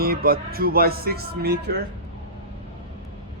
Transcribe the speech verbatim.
but two by six meter.